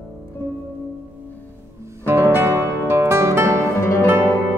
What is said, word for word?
(no speech)